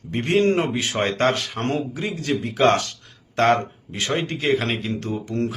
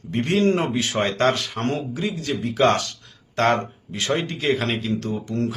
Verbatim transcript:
বিভিন্ন বিষয়, তার সামগ্রিক যে বিকাশ, তার বিষয়টিকে এখানে কিন্তু পুঙ্খানুপুঙ্খ